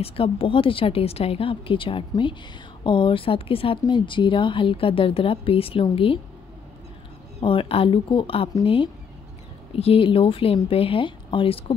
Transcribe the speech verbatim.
इसका बहुत अच्छा टेस्ट आएगा आपकी चाट में। और साथ के साथ मैं जीरा हल्का दरदरा पीस लूँगी। और आलू को आपने ये लो फ्लेम पे है और इसको